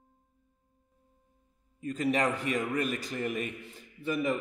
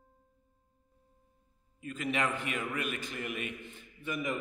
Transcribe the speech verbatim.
You can now hear really clearly the note